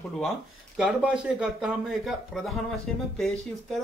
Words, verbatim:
පුළුවන්. ගර්භාෂය ගත්තාම ඒක ප්‍රධාන වශයෙන්ම පේශි ස්තර